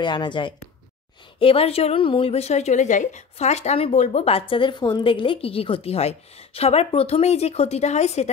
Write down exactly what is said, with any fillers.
আনা যায়। এবার চলুন মূল বিষয়ে চলে যাই। ফার্স্ট আমি বলবো বাচ্চাদের ফোন দেখলে কি কি ক্ষতি হয়। সবার প্রথমেই যে ক্ষতিটা হয় সেটা